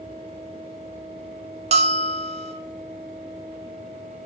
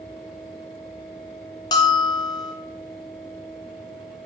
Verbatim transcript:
(no speech)